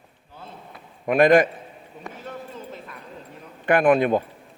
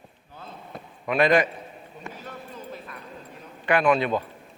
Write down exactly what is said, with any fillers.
นอนได้ด้วยกล้านอนอยู่บ่